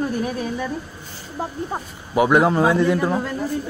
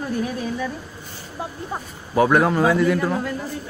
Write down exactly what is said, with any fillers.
నువ్వు తినేది ఏంటది? బొబ్బులు గమ్ నువ్వేంది తింటున్నావు?